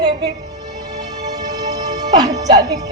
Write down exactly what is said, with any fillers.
चांदी